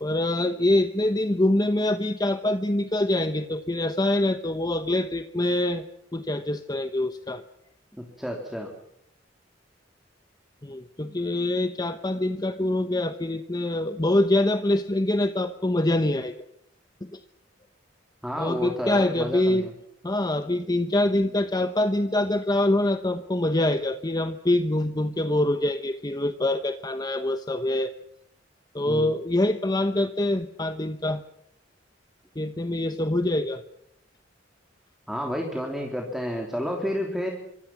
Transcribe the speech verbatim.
पर अ, ये इतने दिन घूमने में अभी चार पाँच दिन निकल जाएँगे, तो फिर ऐसा है ना तो वो अगले ट्रिप में कुछ एडजस्ट करेंगे उसका। अच्छा, अच्छा। हुँ, क्योंकि ये चार पाँच दिन का टूर हो गया, फिर इतने बहुत ज़्यादा प्लेस लेंगे ना तो आपको मज़ा नहीं आएगा। हाँ, और वो तो क्या है, है कि मज़ा अभी तो नहीं है। हाँ, अभी तीन चार दिन का चार पाँच दिन का अगर ट्रैवल हो ना तो आपको मज़ा आएगा। फिर हम फिर घूम-घूम के बोर हो जाएँगे, फिर वही बाहर का खाना है, वो सब है। हुँ। तो यही प्लान करते हैं पाँच दिन का, कि इतने में ये सब हो जाएगा। हाँ भाई, क्यों नहीं करते हैं, चलो फिर फिर